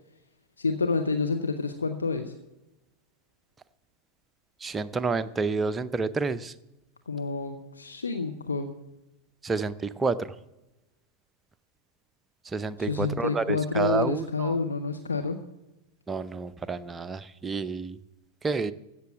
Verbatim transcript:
ciento noventa y dos entre tres, ¿cuánto es? ciento noventa y dos entre tres. Como cinco. sesenta y cuatro. sesenta y cuatro dólares cada uno. Cada uno no es caro. No, no, para nada. ¿Y qué?